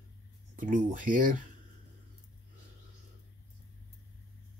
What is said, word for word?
blue here.